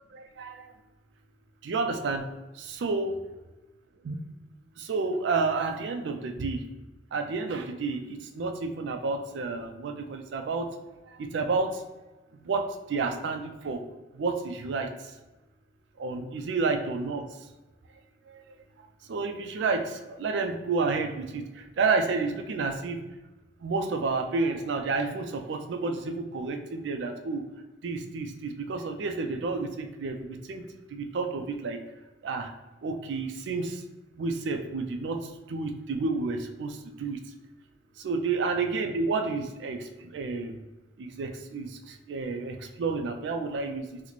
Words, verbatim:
Do you understand? So So uh, at the end of the day, at the end of the day, it's not even about uh, what they call it. It's about it's about what they are standing for. What is right, or is it right or not? So if it's right, let them go ahead with it. That I said is looking as if most of our parents now they are in full support. Nobody's even correcting them that oh this this this because of this they don't rethink them. We think we thought of it like ah okay seems we said we did not do it the way we were supposed to do it. So the and again the word is ex, uh, is ex, is uh, exploring. Now, where would I use it?